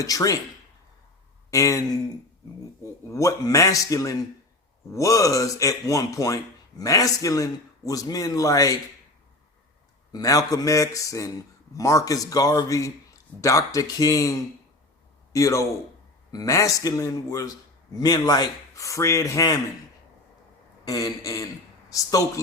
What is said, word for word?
the trend. And what masculine was at one point, masculine was men like Malcolm X and Marcus Garvey, Doctor King. You know, masculine was men like Fred Hammond and, and Stokely